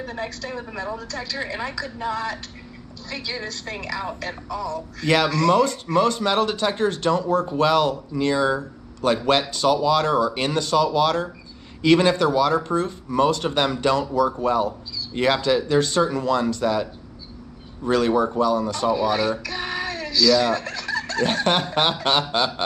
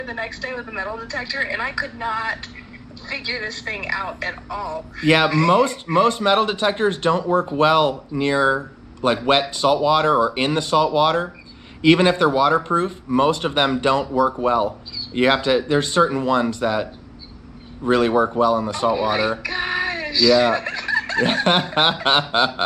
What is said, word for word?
the next day with a metal detector, and I could not figure this thing out at all. Yeah, most most metal detectors don't work well near like wet salt water or in the salt water. Even if they're waterproof, most of them don't work well. You have to, there's certain ones that really work well in the salt water. Oh my gosh. Yeah.